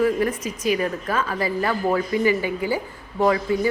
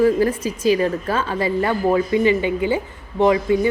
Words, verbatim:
ഇങ്ങനെ സ്റ്റിച്ച് ചെയ്തെടുക്കുക. അതല്ല ബോൾ പിൻ ഉണ്ടെങ്കിൽ ബോൾ പിന്ന്